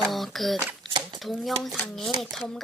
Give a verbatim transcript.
어, 그 동영상에 톰